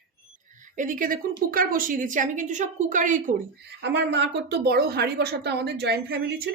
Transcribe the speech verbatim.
এদিকে দেখুন কুকার বসিয়ে দিচ্ছি। আমি কিন্তু সব কুকারেই করি। আমার মা করতো বড় হাঁড়ি বসাতো, আমাদের জয়েন্ট ফ্যামিলি ছিল,